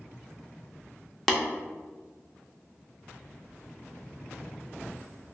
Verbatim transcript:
(no speech)